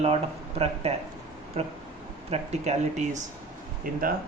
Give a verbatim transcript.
lot of practi- pra- practicalities in the